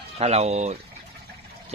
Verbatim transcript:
ถ้าเรา